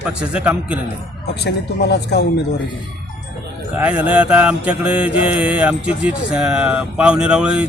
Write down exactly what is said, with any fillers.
पक्षाचं काम केलेलं आहे. पक्षाने तुम्हालाच का उमेदवारी दिली? काय झालं आता आमच्याकडे जे आमची जी पाहुणे रावळे